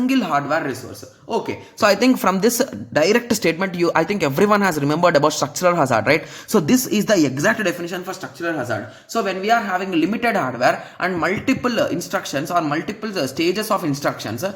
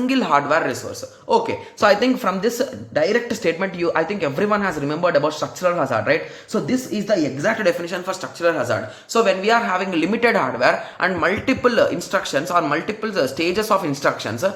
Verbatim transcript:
single hardware resource. Okay, so I think from this direct statement, you I think everyone has remembered about structural hazard, right? So this is the exact definition for structural hazard. So when we are having limited hardware and multiple instructions or multiple stages of instructions,